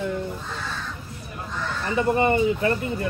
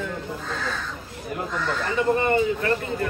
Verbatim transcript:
அந்த பக்கம் கிழக்கு